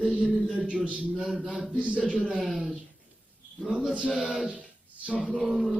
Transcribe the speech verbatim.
Yenilər görsünlər və biz də görək. Duranda çək, saxla onu.